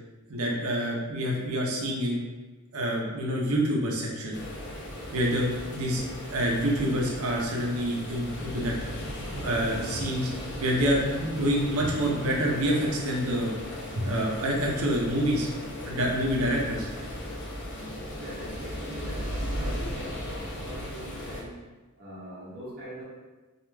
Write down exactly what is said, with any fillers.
that uh, we have we are seeing in uh, you know YouTuber section, where the these uh, YouTubers are suddenly in, into that uh, scenes where they are doing much more better V F X than the uh, actual movies, di- movie directors. uh, those kind of